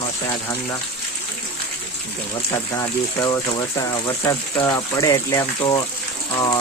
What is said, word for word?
ઠંડા વરસાદ ઘણા દિવસે આવ્યો છે. વરસાદ વરસાદ પડે એટલે આમ તો